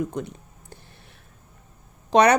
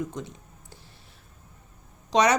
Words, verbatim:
করি। কড়া